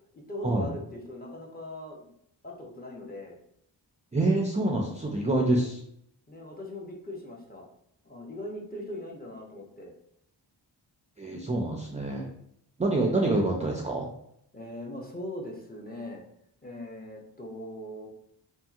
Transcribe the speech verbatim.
行ったことがあるっていう人なかなか会ったことないので。えー、そうなんです。ちょっと意外です。ね、私もびっくりしました。あ、意外に行ってる人いないんだなと思って。えー、そうなんですね。何が、何が良かったですか？えー、まあそうですね。えーっと、